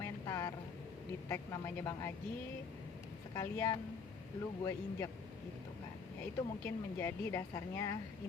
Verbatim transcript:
komentar, di tag namanya Bang Aji, sekalian lu gue injek gitu kan. Ya itu mungkin menjadi dasarnya